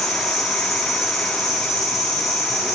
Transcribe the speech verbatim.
(no speech)